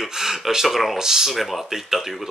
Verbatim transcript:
人からのおすすめもあって行ったということ